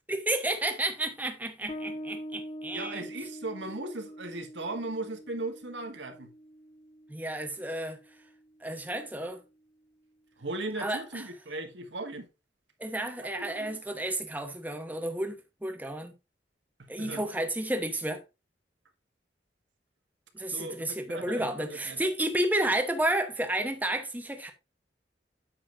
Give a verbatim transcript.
Ja, es ist so, man muss es, es ist da, man muss es benutzen und angreifen. Ja, es, äh, es scheint so. Hol ihn dazu zum Gespräch, ich frage ihn. Ja, er, er ist gerade Essen kaufen gegangen oder holen, holen gegangen. Ich koche halt sicher nichts mehr. Das so, interessiert mich mal überhaupt nicht. Sie, ich bin heute mal für einen Tag sicher